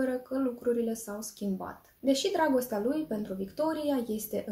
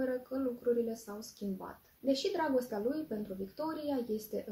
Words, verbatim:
că lucrurile s-au schimbat. Deși dragostea lui pentru Victoria este